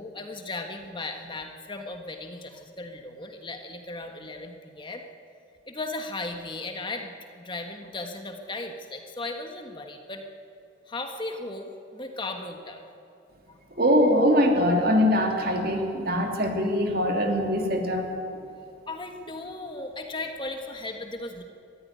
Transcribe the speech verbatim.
I was driving by, back from a wedding in Chhattisgarh alone, like, like around eleven p m. It was a highway and I had driven dozens of times, like so I wasn't worried. But halfway home, my car broke down. Oh, oh my god, on a dark highway. That's a really horror movie setup. I know. I tried calling for help, but there was no.